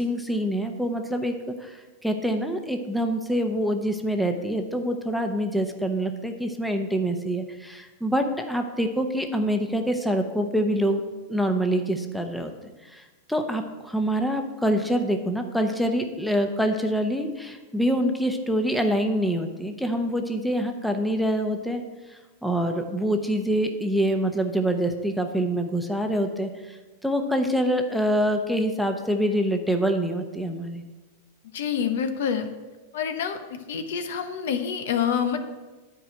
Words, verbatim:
Scene है वो मतलब एक कहते हैं ना एकदम से वो जिसमें रहती है तो वो थोड़ा आदमी जज करने लगता है कि इसमें इंटीमेसी है। बट आप देखो कि अमेरिका के सड़कों पे भी लोग नॉर्मली किस कर रहे होते हैं। तो आप हमारा आप कल्चर देखो ना, कल्चरी कल्चरली भी उनकी स्टोरी अलाइन नहीं होती है कि हम वो चीज़ें यहाँ कर नहीं रहे होते हैं और वो चीज़ें ये मतलब ज़बरदस्ती का फ़िल्म में घुसा रहे होते हैं। तो वो कल्चर अ, के हिसाब से भी रिलेटेबल नहीं होती हमारे। जी, बिल्कुल। और ना ये चीज़ हम नहीं अ, मत